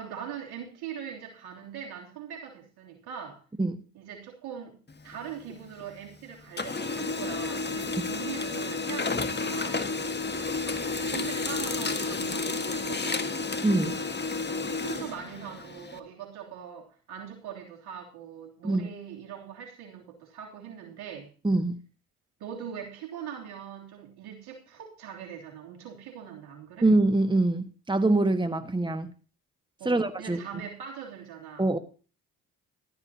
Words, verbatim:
나는 엠티를 이제 가는데 난 선배가 됐으니까 응. 이제 조금 다른 기분으로 엠티를 가려고 할 거야. 응. 술도 많이 사고 뭐 이것저것 안주거리도 사고 놀이 응. 이런 거 할 수 있는 것도 사고 했는데 응. 너도 왜 피곤하면 좀 일찍 푹 자게 되잖아. 엄청 피곤한데 안 그래? 응, 응, 응. 나도 모르게 막 그냥 어, 그냥 쓰러져가지고. 잠에 빠져들잖아. 어,